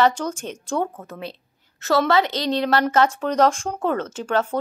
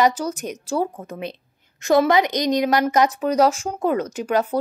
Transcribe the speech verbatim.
কাজ চলছে জোর কদমে। সোমবার এই নির্মাণ কাজ পরিদর্শন করল ত্রিপুরা